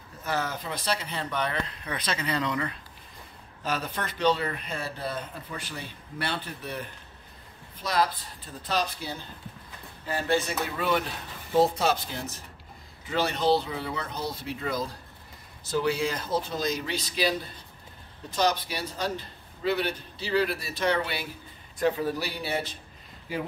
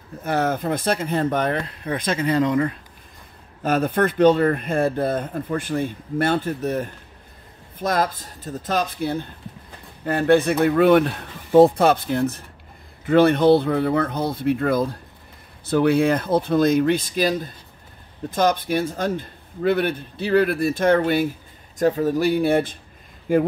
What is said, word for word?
uh, from a second-hand buyer or a second-hand owner. Uh, the first builder had uh, unfortunately mounted the flaps to the top skin and basically ruined both top skins, drilling holes where there weren't holes to be drilled. So we uh, ultimately reskinned the top skins, unriveted, deriveted the entire wing except for the leading edge.